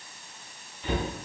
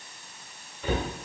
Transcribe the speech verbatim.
(no speech)